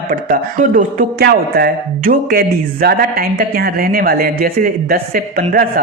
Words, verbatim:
पड़ता। तो दोस्तों क्या होता है, जो कैदी ज्यादा टाइम तक यहाँ रहने वाले हैं, जैसे दस से पंद्रह साल